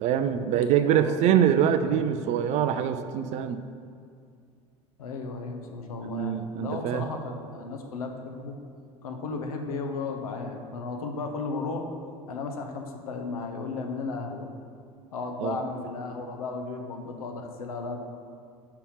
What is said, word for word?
فاهم؟ بقت هي كبيره في السن دلوقتي، دي مش صغيره، حاجه و60 سنه. ايوه ايوه، بس ما شاء الله يعني. يعني لا انت هو بصراحه فاهم. كان الناس كلها بتحبه، كان كله بيحب ايه ويقعد معاه. كان على طول بقى كل ما اروح انا مثلا خمسه ستة قاعدين معاه، يقول لي اعمل لنا قهوه، اقعد بقى اه. اعمل في القهوه بقى واجيب البطاطا واقعد اغسلها. لا